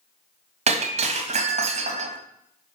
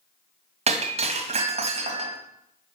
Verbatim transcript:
(no speech)